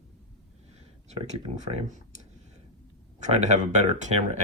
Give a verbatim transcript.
Sorry, keep it in frame. I'm trying to have a better camera